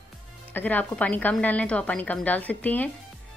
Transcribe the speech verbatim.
अगर आपको पानी कम डालना है तो आप पानी कम डाल सकते हैं।